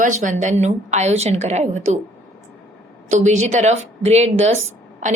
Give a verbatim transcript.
ધ્વજવંદનનું આયોજન કરાયું હતું. તો બીજી તરફ ગ્રેડ દસ